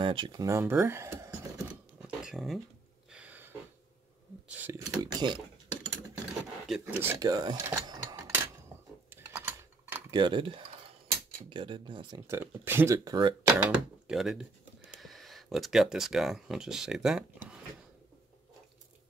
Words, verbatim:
Magic number. Okay. Let's see if we can't get this guy gutted. Gutted, I think that would be the correct term. Gutted. Let's gut this guy. We'll just say that.